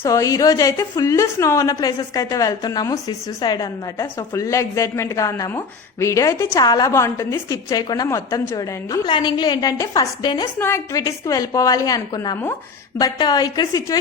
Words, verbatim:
So ఈ రోజు అయితే ఫుల్ స్నో ఉన్న ప్లేసెస్కి అయితే వెళ్తున్నాము, సిస్సు సైడ్ అనమాట. సో ఫుల్ ఎక్సైట్మెంట్ గా ఉన్నాము. వీడియో అయితే చాలా బాగుంటుంది, స్కిప్ చేయకుండా మొత్తం చూడండి. ప్లానింగ్ లో ఏంటంటే ఫస్ట్ డేనే స్నో యాక్టివిటీస్ కి వెళ్ళిపోవాలి అనుకున్నాము, బట్ ఇక్కడ సిచ్యువేషన్